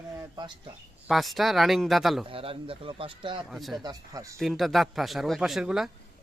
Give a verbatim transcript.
পাঁচটা পাঁচটা running দাঁতালো, running দাঁতালো পাঁচটা, তিনটা দাঁত ফাঁস, তিনটা দাঁত ফাঁস। আর ও পাশের গুলা